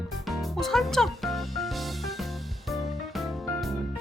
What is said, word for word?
어, 살짝